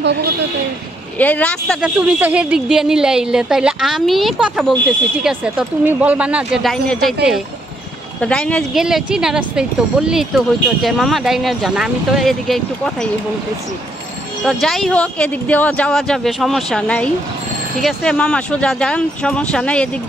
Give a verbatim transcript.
এই রাস্তাটা তুমি তো হেদিক দিয়ে নিলে আইলে, তাইলে আমি কথা বলতেছি, ঠিক আছে? তো তুমি বলবা না যে ডাইনে যাইতে, তো ডাইনে গেলে চিনা রাস্তায় তো বললেই তো হইতো যে মামা ডাইনে যান, আমি তো এদিকে একটু কথাই বলতেছি। তো যাই হোক, এদিক দিয়েও যাওয়া যাবে, সমস্যা নাই, ঠিক আছে মামা, সোজা যান, সমস্যা নাই, এদিক